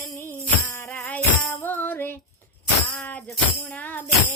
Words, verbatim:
ની મારા આવો રે આજ સુણા બે